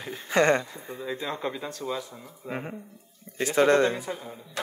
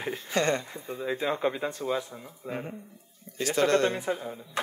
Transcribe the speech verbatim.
Entonces ahí tenemos Capitán Tsubasa, ¿no? Claro. Uh-huh. Historia de... también sale... ah, no.